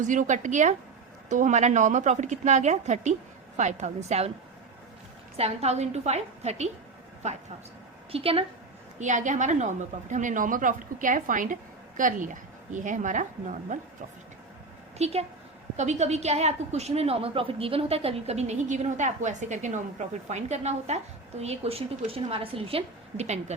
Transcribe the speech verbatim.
Zero cut गया तो हमारा नॉर्मल प्रॉफिट कितना आ गया, thirty five thousand seven seven thousand into five thirty five thousand. ठीक है ना, ये आ गया हमारा नॉर्मल प्रॉफिट। हमने नॉर्मल प्रॉफिट को क्या है फाइंड कर लिया, ये है हमारा नॉर्मल प्रॉफिट। ठीक है, कभी कभी क्या है आपको क्वेश्चन में नॉर्मल प्रॉफिट गिवन होता है, कभी कभी नहीं गिवन होता है, आपको ऐसे करके नॉर्मल प्रॉफिट फाइंड करना होता है। तो ये क्वेश्चन टू क्वेश्चन हमारा सोल्यूशन डिपेंड करता है।